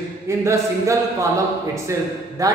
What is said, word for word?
in the single column itself. That